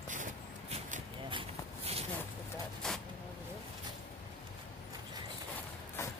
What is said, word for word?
Yeah. Put that over there.